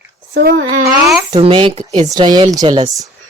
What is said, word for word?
so as to make Israel jealous.